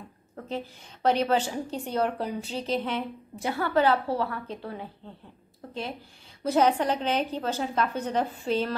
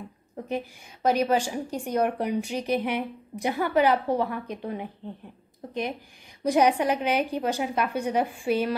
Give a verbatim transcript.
Okay, पर ये person किसी और कंट्री के हैं, जहाँ पर आप हो वहाँ के तो नहीं हैं। ओके, मुझे ऐसा लग रहा है कि पर्सन काफ़ी ज़्यादा फेमस